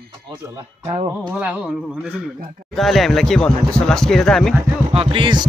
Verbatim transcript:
हजुर होला हो होला हो भन्दै छु नि दाले हामीलाई के भन्नुहुन्छ सो लास्ट के त हामी प्लिज